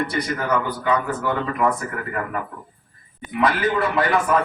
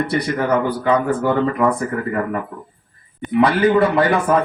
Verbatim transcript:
చేసేది ఆ రోజు కాంగ్రెస్ గవర్నమెంట్ రాజశేఖర రెడ్డి గారు ఉన్నప్పుడు. మళ్ళీ కూడా మహిళా